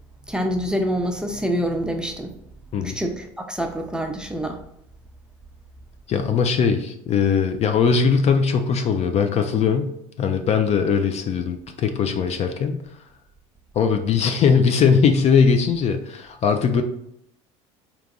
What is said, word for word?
Kendi düzenim olmasını seviyorum demiştim. Hı. Küçük aksaklıklar dışında. Ya ama şey, e, ya o özgürlük tabii ki çok hoş oluyor. Ben katılıyorum. Hani ben de öyle hissediyordum tek başıma yaşarken. Ama böyle bir, bir sene iki sene geçince artık